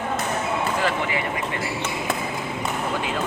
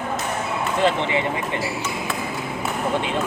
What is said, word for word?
เสื้อตัวเดียวยังไม่เสร็จปกติต้อง